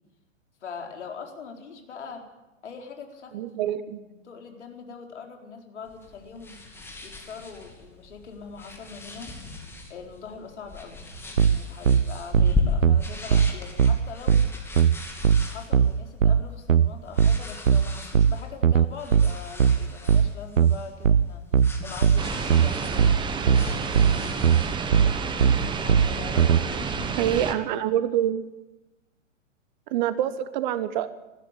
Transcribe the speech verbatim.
فلو اصلا مفيش بقى اي حاجه تخفف تقل الدم ده وتقرب الناس ببعض وتخليهم يكسروا المشاكل مهما حصل ما بينهم، الموضوع هيبقى صعب قوي وهيبقى عذاب بقى. فانا شايفه يعني حتى لو حصل والناس اتقابلوا في الصالونات او حاجه، بس لو ما حسوش بحاجه تجاه بعض يبقى ملهاش لازمه بقى كده، احنا حقيقة أنا برضو أنا بوافق طبعا الرأي.